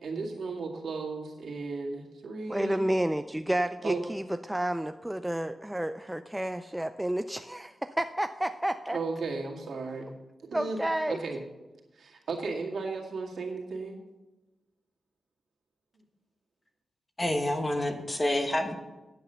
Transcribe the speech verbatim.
And this room will close in three. Wait a minute. You got to get oh. Kiva time to put her, her, her Cash App in the chat. Okay, I'm sorry. Okay. Okay. Okay, anybody else want to say anything? Hey, I want to say happy